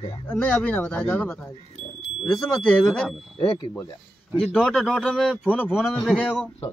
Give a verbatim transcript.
नहीं अभी ना बताया, ज्यादा बताया जैसे मत है एक ही बोले जी डॉट डॉट में फोन फोन में देखेगा